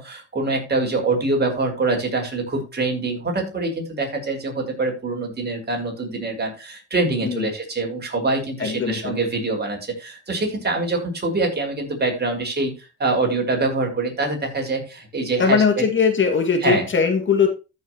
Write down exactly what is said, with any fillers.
কোনো একটা ওই যে অডিও ব্যবহার করা যেটা আসলে খুব ট্রেন্ডিং। হঠাৎ করেই কিন্তু দেখা যায় যে হতে পারে পুরোনো দিনের গান, নতুন দিনের গান ট্রেন্ডিং এ চলে হুম। এসেছে এবং সবাই কিন্তু সেটার একদমই তাই। সঙ্গে ভিডিও বানাচ্ছে। তো সেক্ষেত্রে আমি যখন ছবি আঁকি আমি কিন্তু ব্যাকগ্রাউন্ডে সেই আ অডিওটা ব্যবহার করি। তাতে দেখা যায় এই যে তার মানে হচ্ছে হ্যাশট্যাগ গিয়ে যে ওই যে, যে হ্যাঁ। ট্রেন্ড গুলো